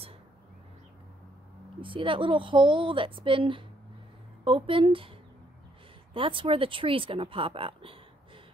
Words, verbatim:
You see that little hole that's been opened? That's where the tree's going to pop out.